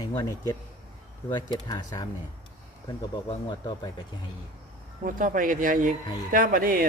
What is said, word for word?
งวดในเจ็ดที่ว่าเจ็ดห้าสามเนี่ยเพิ่นก็บอกว่างวดต่อไปก็จะให้อีกงวดต่อไปก็จะให้อีกแต่บัดนี้